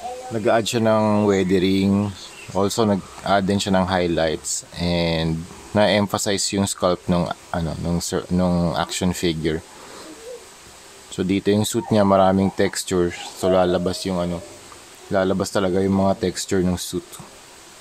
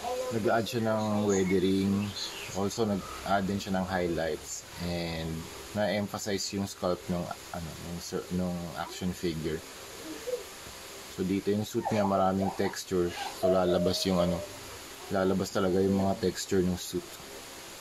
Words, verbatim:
Nag-add siya ng weathering. Also nag-add din siya ng highlights and na-emphasize yung sculpt nung ano nung nung action figure. So dito yung suit niya, maraming texture. So lalabas yung ano, lalabas talaga yung mga texture ng suit.